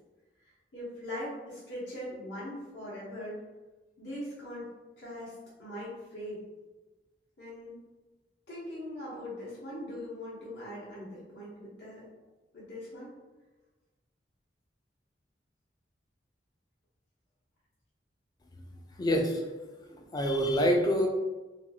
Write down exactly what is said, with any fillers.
If life stretched one forever, this contrast might fade. And thinking about this one, do you want to add another point with the with this one? Yes, I would like to